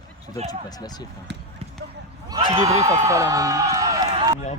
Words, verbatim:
C'est toi, tu passes l'acier, frère. Petit débrief après la monnaie.